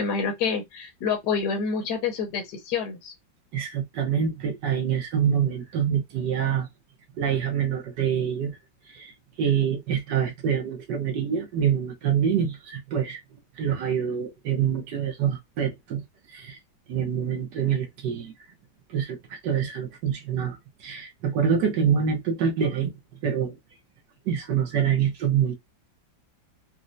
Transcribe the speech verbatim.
Me imagino que lo apoyó en muchas de sus decisiones. Exactamente, ahí en esos momentos mi tía, la hija menor de ellos, eh, estaba estudiando enfermería, mi mamá también, entonces pues los ayudó en muchos de esos aspectos en el momento en el que pues el puesto de salud funcionaba. Me acuerdo que tengo anécdotas de ahí, pero eso no será en estos momentos.